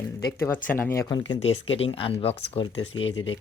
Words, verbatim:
দেখতে পাচ্ছেন আমি এখন কিন্তু স্কেটিং আনবক্স করতেছি। এই যে